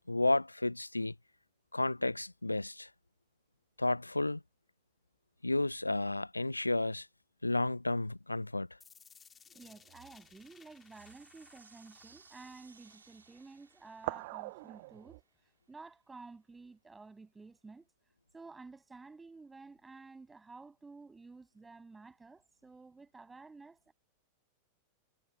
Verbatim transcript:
what fits the context best. Thoughtful use uh, ensures long term comfort. Yes, I agree. Like balance is essential, and digital payments are powerful tools, not complete uh, replacements. So, understanding when and how to use them matters. So, with awareness